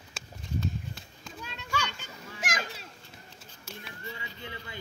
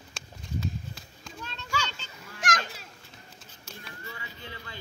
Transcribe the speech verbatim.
जोरात गेलं पाहिजे.